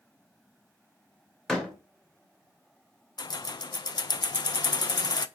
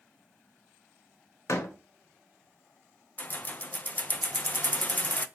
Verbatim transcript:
(no speech)